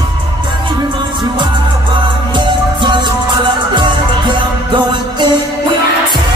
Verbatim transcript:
(no speech)